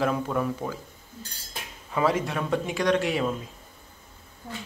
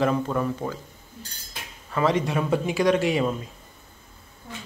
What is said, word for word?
गरम पुरणपोळी। हमारी धर्मपत्नी किधर गई है मम्मी?